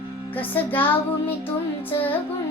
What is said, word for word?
कसं गाऊ मी तुमचं गुण